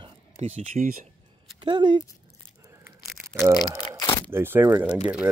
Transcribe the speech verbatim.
piece of cheese. Kelly. Uh, they say we're going to get rid